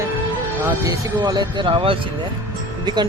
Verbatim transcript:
JCB వాళ్ళైతే రావాల్సిందే, ఎందుకంటే